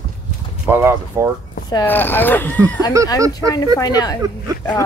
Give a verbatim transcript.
Am I allowed to fart? So I will, I'm, I'm trying to find out uh,